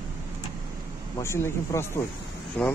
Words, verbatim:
Mashina lekin prostoy.